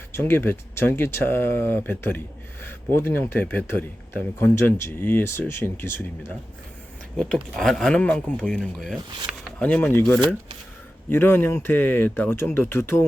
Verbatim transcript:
전기 배, 전기차 배터리, 모든 형태의 배터리, 그 다음에 건전지에 쓸 수 있는 기술입니다. 이것도 아는 만큼 보이는 거예요. 아니면 이거를 이런 형태에다가 좀 더 두터운